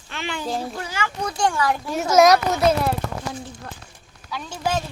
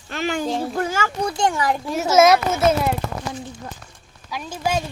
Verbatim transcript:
ஆமாங்க, இதுக்குள்ள தான் பூத்தேங்காய் இருக்கும். இதுக்குள்ள தான் பூத்தேங்காய் இருக்கும். கண்டிப்பா கண்டிப்பா